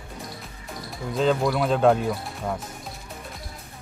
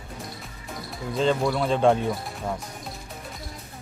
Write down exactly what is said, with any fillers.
तो जब बोलूँगा जब डालियो घास।